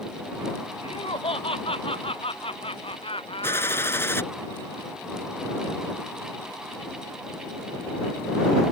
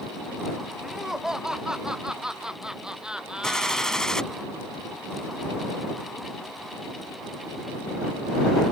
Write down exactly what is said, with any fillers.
(no speech)